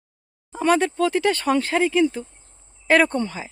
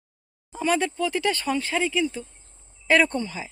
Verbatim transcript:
আমাদের প্রতিটা সংসারই কিন্তু এরকম হয়।